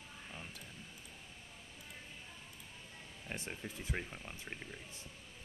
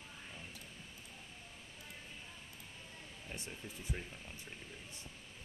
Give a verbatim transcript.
and ten. Okay, so fifty-three point one three degrees.